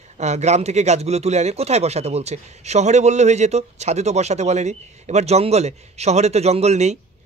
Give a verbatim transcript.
গ্রাম থেকে গাছগুলো তুলে আনে কোথায় বসাতে বলছে? শহরে বললে হয়ে যেত, ছাদে তো বসাতে বলেনি। এবার জঙ্গলে, শহরে তো জঙ্গল নেই,